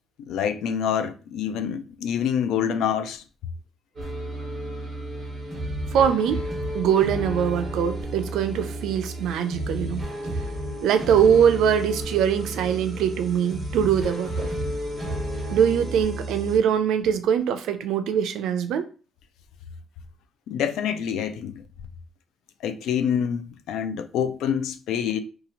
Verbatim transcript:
lightning or even evening golden hours? For me, golden hour workout, it's going to feel magical, you know. Like the whole world is cheering silently to me to do the workout. Do you think environment is going to affect motivation as well? Definitely, I think a clean and open space